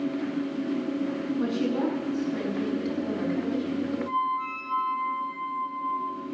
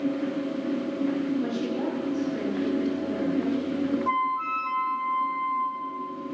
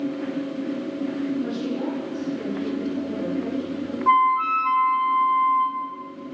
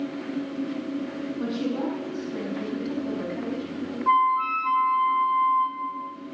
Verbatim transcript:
When she left the screen, she could feel her head shaking.